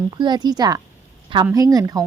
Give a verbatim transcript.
เพื่อที่จะทำให้เงินของ